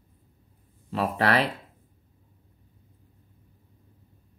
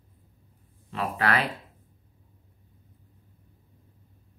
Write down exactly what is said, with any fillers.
một trái,